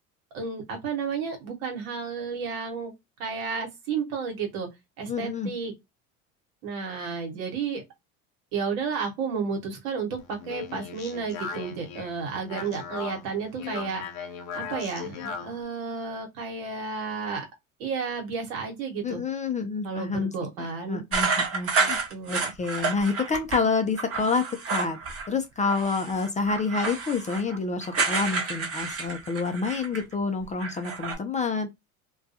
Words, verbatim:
Eng apa namanya, bukan hal yang kayak simpel gitu, Mhm. estetik. Nah, jadi, ya udahlah aku memutuskan untuk pakai Maybe you should pasmina die gitu, in ja here. eee, agar nggak After all, kelihatannya tuh you don't kayak, have anywhere apa else to ya, go. eee, kayak iya biasa aja gitu, Mhm mhm, kalau paham sih, bergok Kak, kan, heeh heeh. gitu. Oke, nah itu kan kalau di sekolah tuh, Kak. Terus kalau, eee, sehari-hari tuh istilahnya di luar sekolah mungkin pas, eee, keluar main gitu, nongkrong sama teman-teman